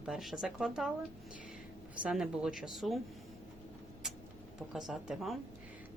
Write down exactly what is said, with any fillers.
перше закладали. Все не було часу показати вам.